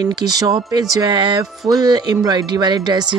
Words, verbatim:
इनकी शॉप पे जो है फुल एम्ब्रॉयडरी वाले ड्रेसेस